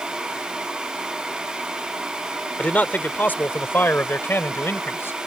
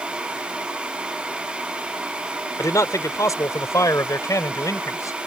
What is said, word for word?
I did not think it possible for the fire of their cannon to increase.